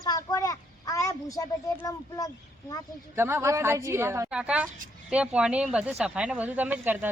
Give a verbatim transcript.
કાકોરે આયા ભૂસા પેટે એટલે પેલા ના થઈ તમારી વાત સાચી કાકા તે પાણી બધું સફાઈ ને બધું તમે જ કરતા